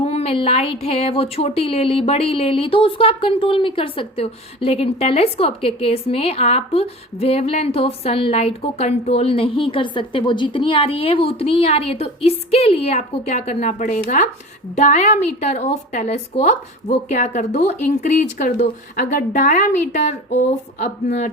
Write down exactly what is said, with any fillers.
Room में light है वो छोटी ले ली बड़ी ले ली, तो उसको आप कंट्रोल में कर सकते हो। लेकिन टेलीस्कोप के केस में आप वेवलेंथ ऑफ सनलाइट को कंट्रोल नहीं कर सकते, वो जितनी आ रही है वो उतनी ही आ रही है। तो इसके लिए आपको क्या करना पड़ेगा, डायामीटर ऑफ टेलीस्कोप वो क्या कर दो, इंक्रीज कर दो। अगर डायामीटर ऑफ